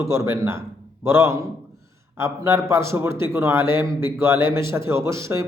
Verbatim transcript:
করবেন না, বরং আপনার পার্শ্ববর্তী কোনো আলেম, বিজ্ঞ আলেমের সাথে অবশ্যই